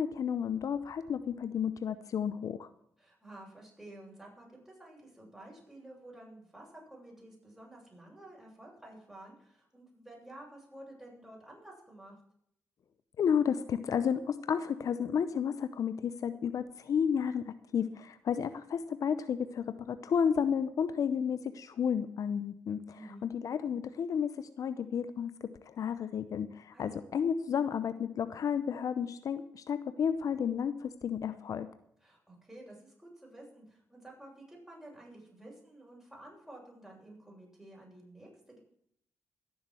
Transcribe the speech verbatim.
Anerkennung im Dorf halten auf jeden Fall die Motivation hoch. Ah, verstehe. Und sag mal, gibt es eigentlich so Beispiele, wo dann Wasserkomitees besonders lange erfolgreich waren? Und wenn ja, was wurde denn dort anders gemacht? Genau, das gibt's. Also in Ostafrika sind manche Wasserkomitees seit über zehn Jahren aktiv, weil sie einfach feste Beiträge für Reparaturen sammeln und regelmäßig Schulen anbieten. Und die Mhm. Leitung wird regelmäßig neu gewählt und es gibt klare Regeln. Ah Also ja. enge Zusammenarbeit mit lokalen Behörden stenk- stärkt auf jeden Fall den langfristigen Erfolg. Okay, das ist gut zu wissen. Und sag mal, wie gibt man denn eigentlich Wissen und Verantwortung dann im Komitee an die nächste